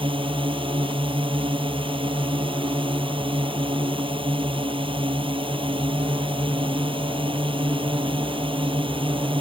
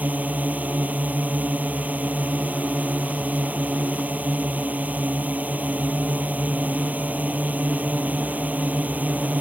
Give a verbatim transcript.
(no speech)